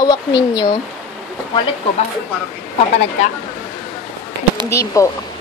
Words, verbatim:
Hawak ninyo. Wallet ko ba? Papalag ka? Hindi po.